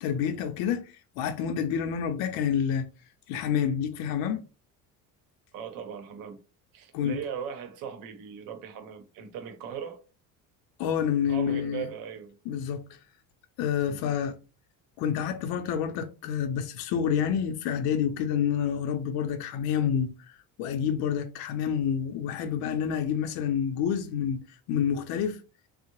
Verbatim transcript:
تربيتها وكده، وقعدت مده كبيره ان انا اربيها، كان ال- الحمام. ليك في الحمام؟ اه طبعا حمام. كنت ليا واحد صاحبي بيربي حمام. انت من القاهرة؟ اه انا اه من من من- امبابة، ايوه. بالظبط. آه فكنت قعدت فتره برضك، آه، بس في صغري يعني في اعدادي وكده، ان انا اربي برضك حمام و... واجيب برضك حمام و- واحب بقى ان انا اجيب مثلا جوز من من مختلف،